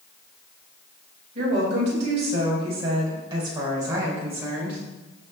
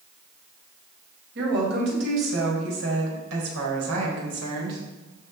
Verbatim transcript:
You're welcome to do so, he said. As far as I am concerned.